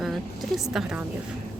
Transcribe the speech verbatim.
триста грамів.